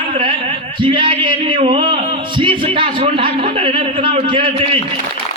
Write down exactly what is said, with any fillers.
ಅಂದ್ರೆ ಕಿವಿಯಾಗಿ ನೀವು ಶೀಸ್ ಕಾಸ್ಕೊಂಡು ಹಾಕ್ಬಿಟ್ರೆ ನಾವು ಕೇಳ್ತೀವಿ.